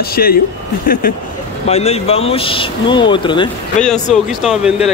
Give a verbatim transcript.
cheio. Mas nós vamos num outro, né? Vejam só o que estão a vender aqui.